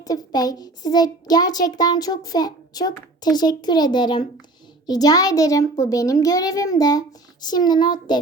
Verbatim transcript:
Dedektif Bey, size gerçekten çok çok teşekkür ederim. Rica ederim, bu benim görevim de. Şimdi not